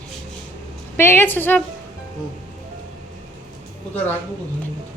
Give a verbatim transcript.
পেয়ে গেছো সব? কোথায় রাখবো?